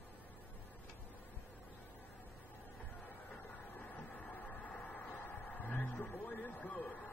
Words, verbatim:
Extra point is good.